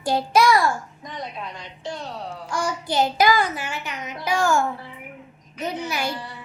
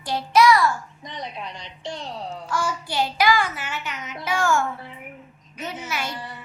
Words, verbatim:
കേട്ടോ നാളെ കാണാട്ടോ. ഓക്കെ ട്ടോ, നാളെ കാണാട്ടോ. Good night.